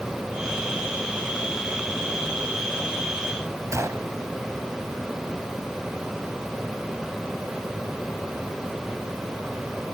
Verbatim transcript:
(no speech)